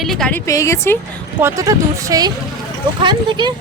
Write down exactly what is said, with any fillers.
গাড়ি পেয়ে গেছি। কতটা দূর সেই ওখান থেকে